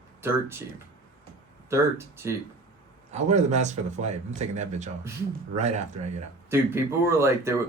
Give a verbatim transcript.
Dirt cheap. Dirt cheap. I'll wear the mask for the flight. I'm taking that bitch off right after I get out. Dude, people were like, they were,